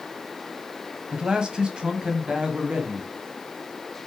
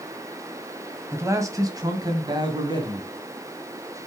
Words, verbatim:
At last his trunk and bag were ready.